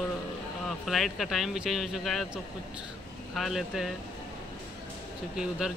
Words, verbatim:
और फ्लाइट का टाइम भी चेंज हो चुका है तो कुछ खा लेते हैं, क्योंकि उधर